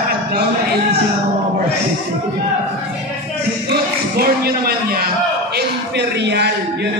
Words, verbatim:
Daw na ilisin ng mga varsity. Si Coach Born yun naman niya, Imperial. Yun